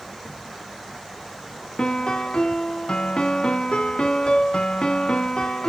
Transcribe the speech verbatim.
(no speech)